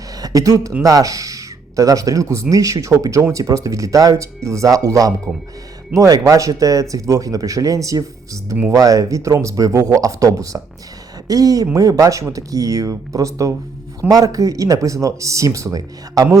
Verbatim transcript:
І тут наш, та нашу тарілку знищують, Хоуп і Джоунсі просто відлітають за уламком. Ну, як бачите, цих двох інопришеленців здмуває вітром з бойового автобуса. І ми бачимо такі просто хмарки і написано «Сімпсони». А ми